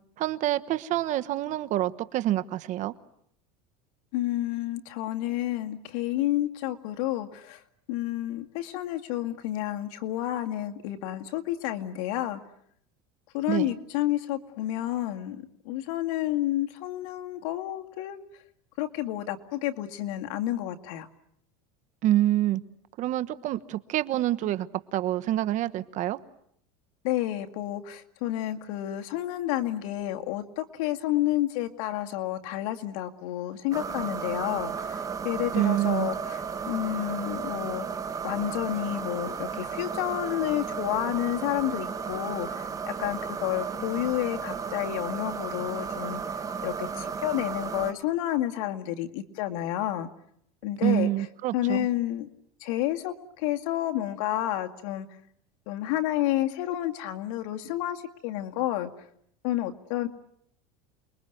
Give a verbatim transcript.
현대 패션을 섞는 걸 어떻게 생각하세요? 음 저는 개인적으로 음 패션을 좀 그냥 좋아하는 일반 소비자인데요. 그런 네. 입장에서 보면 우선은 섞는 거를 그렇게 뭐 나쁘게 보지는 않는 것 같아요. 음. 그러면 쪼끔 좋게 보는 쪽에 가깝다고 생각을 해야 될까요? 네. 뭐 저는 그 섞는다는 게 어떻게 섞는지에 따라서 달라진다고 생각하는데요. 예를 들어서 음. 음 뭐 완전히 뭐 이렇게 퓨전을 좋아하는 사람도 있고 약간 그걸 고유의 각자의 영역으로 좀 이렇게 지켜내는 걸 선호하는 사람들이 있잖아요. 근데 음 그렇죠. 저는 재해석해서 뭔가 좀 좀 하나의 새로운 장르로 승화시키는 걸 저는 어쩌